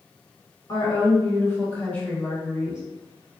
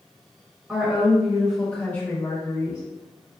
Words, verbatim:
Our own beautiful country, Marguerite.